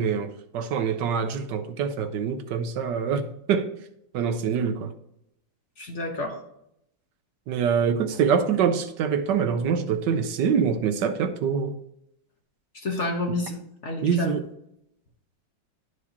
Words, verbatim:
Mais euh, franchement, en étant adulte, en tout cas, faire des moods comme ça, euh, ouais, non, c'est nul, quoi. Je suis d'accord. Mais euh, écoute, c'était grave cool d'en discuter avec toi. Malheureusement, je dois te laisser, mais on remet ça bientôt. Je te fais un gros bisou. Allez, ciao. Bisous.